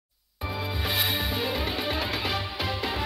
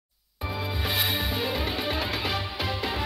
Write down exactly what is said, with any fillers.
(no speech)